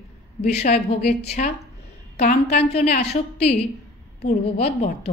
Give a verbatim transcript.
বিষয় ভোগেচ্ছা, কামকাঞ্চনে আসক্তি পূর্ববৎ বর্তমান।